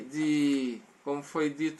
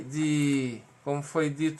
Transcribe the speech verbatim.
de, como foi dito